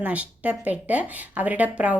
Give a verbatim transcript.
നഷ്ടപ്പെട്ട് അവരുടെ പ്രൗഢ